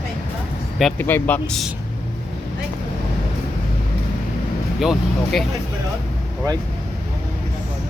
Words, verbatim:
thirty-five bucks. Yun, okay. Alright.